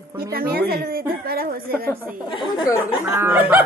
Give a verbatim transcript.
Y también saluditos para José García.